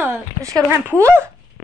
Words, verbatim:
Skal du have en pude?